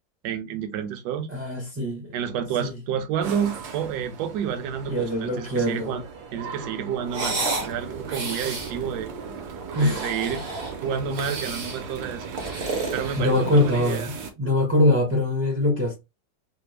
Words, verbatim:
en, en diferentes juegos, Ah, sí, en los cuales tú vas, sí. tú vas jugando po- eh, poco y vas ganando Y vas cosas, entonces tienes que seguir desbloqueando. jugando, tienes que seguir jugando más. Entonces es algo como muy adictivo de, de seguir jugando más, ganando más cosas así. Pero me No me parece una buena acordaba, idea. no me acordaba, pero me desbloqueas